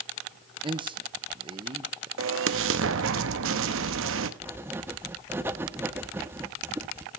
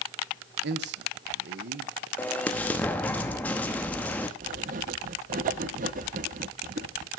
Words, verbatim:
instantly.